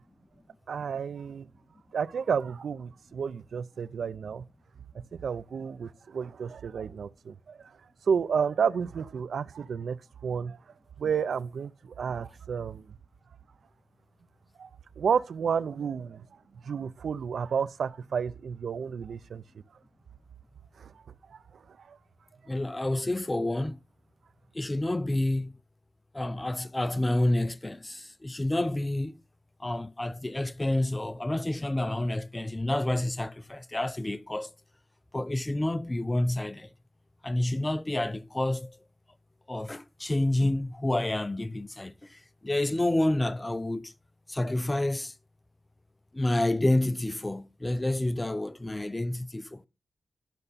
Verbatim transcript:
I I think I will go with what you just said right now. I think I will go with what you just said right now too. So um, that brings me to ask you the next one, where I'm going to ask um, what one rule you will follow about sacrifice in your own relationship? Well, I would say for one, it should not be um, at at my own expense. It should not be um at the expense of. I'm not saying it should not be at my own expense. You know that's why it's a sacrifice. There has to be a cost, but it should not be one-sided, and it should not be at the cost of changing who I am deep inside. There is no one that I would sacrifice my identity for. Let, let's use that word, my identity for.